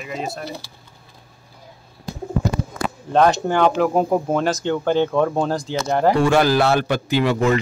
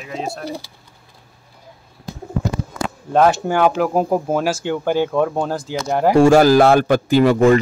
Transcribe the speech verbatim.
ये सारे। लास्ट में आप लोगों को बोनस के ऊपर एक और बोनस दिया जा रहा है, पूरा लाल पत्ती में गोल्ड